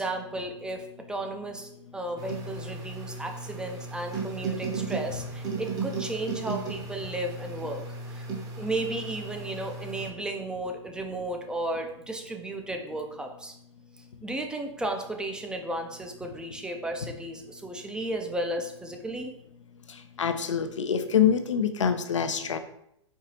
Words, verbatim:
Example, if autonomous uh, vehicles reduce accidents and commuting stress, it could change how people live and work. Maybe even, you know, enabling more remote or distributed work hubs. Do you think transportation advances could reshape our cities socially as well as physically? Absolutely. If commuting becomes less stressful,